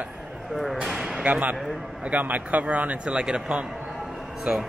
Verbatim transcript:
Sure. I got my I got my cover on until I get a pump. So